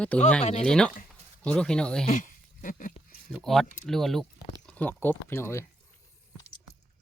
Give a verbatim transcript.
ตัวใหญ่เลยเนาะลูกพี่น้องเอ้ยลูกออดหรือว่าลูกหัวกบพี่น้องเอ้ย